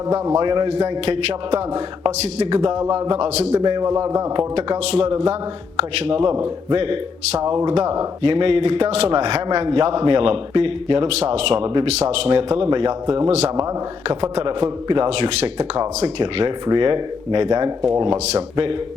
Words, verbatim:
mayonezden, ketçaptan, asitli gıdalardan, asitli meyvelerden, portakal sularından kaçınalım. Ve sahurda yemeği yedikten sonra hemen yatmayalım. Bir yarım saat sonra, bir, bir saat sonra yatalım ve yattığımız zaman kafa tarafı biraz yüksekte kalsın ki reflüye neden olmasın. Ve